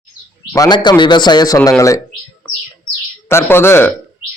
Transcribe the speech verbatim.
வணக்கம் விவசாய சொந்தங்களே. தற்போது